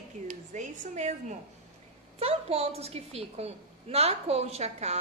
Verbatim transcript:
É isso mesmo. São pontos que ficam na concha K,